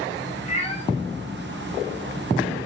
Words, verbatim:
(no speech)